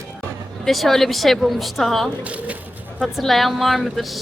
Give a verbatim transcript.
Bir de şöyle bir şey bulmuş Taha. Hatırlayan var mıdır?